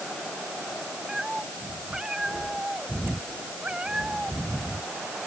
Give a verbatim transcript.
(no speech)